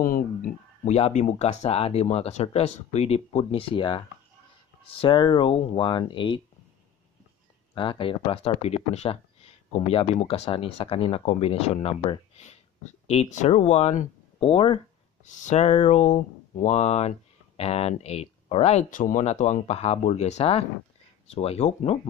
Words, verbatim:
kung muyabi mo ka sa ani mga ka-surplus, pwede po ni siya zero one eight. Ah, kanina pala star, pwede po ni siya. Kung muyabi mo ka sa ni sa kanina combination number. eight zero one or zero one and eight. Alright, so muna to ang pahabol guys ha. So I hope no